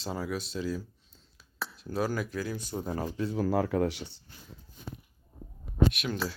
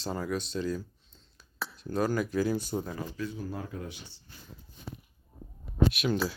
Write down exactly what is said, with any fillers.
sana göstereyim. Şimdi örnek vereyim, Sudan al. Biz bunun arkadaşız. Şimdi